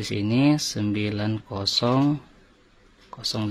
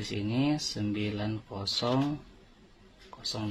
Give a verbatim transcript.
Di sini sembilan nol nol